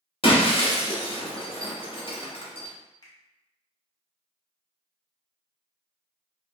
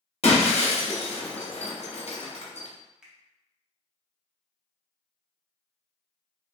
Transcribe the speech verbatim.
(no speech)